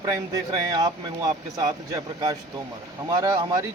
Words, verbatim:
Prime देख रहे हैं आप, मैं हूं आपके साथ जयप्रकाश तोमर। हमारा हमारी